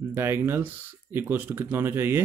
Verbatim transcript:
diagonals equals to कितना होना चाहिए,